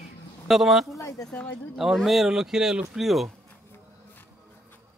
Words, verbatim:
তোমার আমার মেয়ের হলো ক্ষীরা হলো প্রিয়।